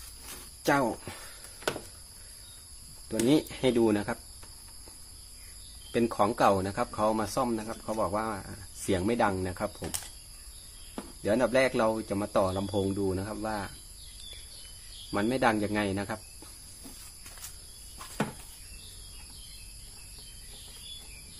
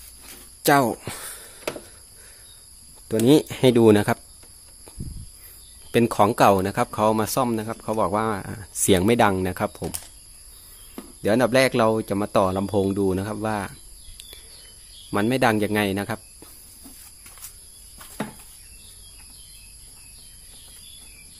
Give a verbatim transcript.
เจ้าตัวนี้ให้ดูนะครับเป็นของเก่านะครับเขามาซ่อมนะครับเขาบอกว่าเสียงไม่ดังนะครับผมเดี๋ยวอันดับแรกเราจะมาต่อลำโพงดูนะครับว่ามันไม่ดังยังไงนะครับ